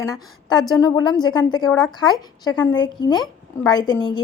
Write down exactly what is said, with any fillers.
না, তার জন্য বললাম যেখান থেকে ওরা খায় সেখান থেকে কিনে বাড়িতে নিয়ে গিয়ে